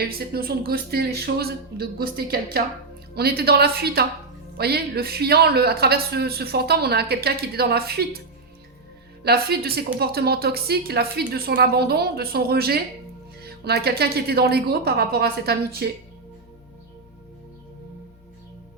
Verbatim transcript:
Il y a eu cette notion de ghoster les choses, de ghoster quelqu'un. On était dans la fuite, hein. Vous voyez, le fuyant, le, à travers ce, ce fantôme, on a quelqu'un qui était dans la fuite. La fuite de ses comportements toxiques, la fuite de son abandon, de son rejet. On a quelqu'un qui était dans l'ego par rapport à cette amitié.